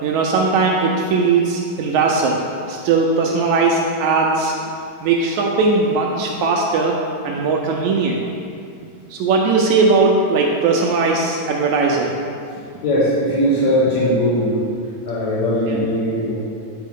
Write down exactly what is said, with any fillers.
You know, sometimes it feels irrational. Still, personalized ads make shopping much faster and more convenient. So, what do you say about like personalized advertising? Yes, if you search in Google, uh, your